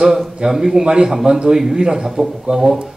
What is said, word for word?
대한민국만이 한반도의 유일한 합법국가고